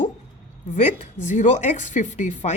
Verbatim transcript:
with zero x fifty-five